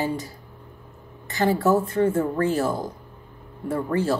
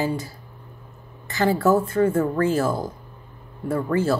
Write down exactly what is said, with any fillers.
and kind of go through the real, the real.